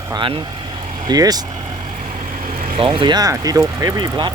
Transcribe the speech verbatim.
ผ่าน ที เอช สองสี่ห้า ทีโด Heavy Plus